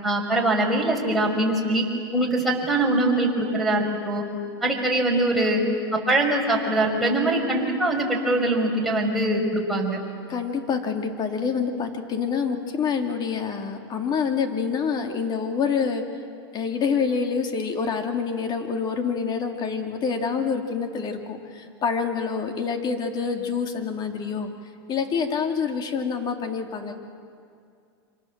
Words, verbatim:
ஆ பரவால்ல வேலை செய்றா அப்படின்னு சொல்லி, உங்களுக்கு சத்தான உணவுகள் குடுக்கிறதா இருக்கட்டும், அடிக்கடி வந்து ஒரு அ பழங்கள் சாப்பிடுறதா இருக்கட்டும், இந்த மாரி கண்டிப்பா வந்து பெற்றோர்கள் உங்ககிட்ட வந்து குடுப்பாங்க. கண்டிப்பா, கண்டிப்பா. அதிலயே வந்து பார்த்துக்கிட்டிங்கன்னா, முக்கியமா என்னுடைய அம்மா வந்து எப்படின்னா, இந்த ஒவ்வொரு அ இடைவேளையிலயும் சரி, ஒரு அரை மணி நேரம், ஒரு 1 மணி நேரம் கழியும்போது ஏதாவது ஒரு கிண்ணத்துல இருக்கும். பழங்களோ, இல்லாட்டி ஏதாவது ஜூஸ் அந்த மாதிரியோ, இல்லாட்டி ஏதாவது ஒரு விஷயம் வந்து அம்மா பண்ணியிருப்பாங்க.